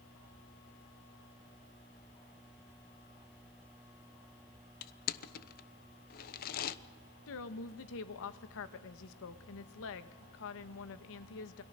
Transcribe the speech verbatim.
Daryl moved the table off the carpet as he spoke, and its leg caught in one of Anthea's